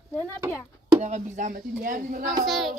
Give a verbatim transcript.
لا نبيع لا غبي زعما تدير